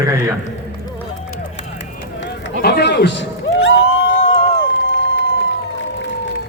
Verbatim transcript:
Applaus!